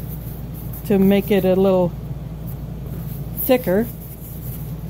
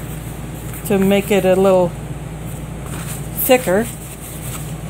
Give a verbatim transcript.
to make it a little thicker.